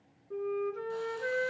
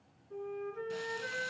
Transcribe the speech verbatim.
(no speech)